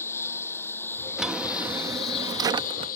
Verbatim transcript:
(no speech)